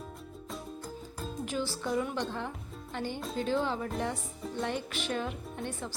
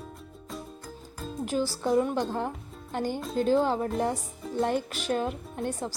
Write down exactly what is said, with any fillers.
juice करून बघा आणि व्हिडिओ आवडल्यास लाईक, शेअर आणि सबस्क्राईब